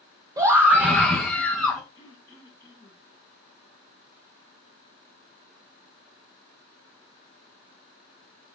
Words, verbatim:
(no speech)